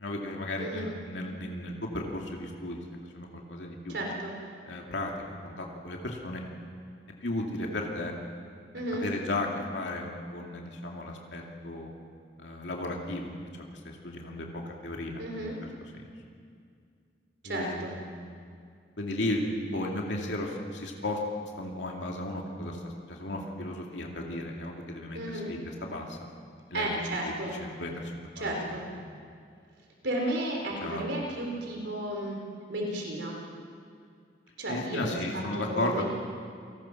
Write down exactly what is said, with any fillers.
No, perché magari Mh-mh. nel nel nel nel tuo percorso di studi, stai facendo qualcosa di più, Certo. ehm, pratico, a contatto con le persone, è più utile per te, ehm, Mh-mh. avere già a che fare con, diciamo, l'aspetto, ehm, lavorativo di ciò che stai studiando e poca teoria, in un Mh-mh. certo senso. Certo. Ehm, quindi lì, boh, il mio pensiero s si sposta un po' in base a uno che cosa sta s cioè se uno fa filosofia, per dire, è ovvio che deve mettersi Mh. lì testa bassa e Eh, leggere libri di certo, cento, duecento, trecento pagine. certo. Per me ecco, per me Però è più tipo, mhmm, medicina. Cioè medicina film sì, sono fatti d'accordo. buoni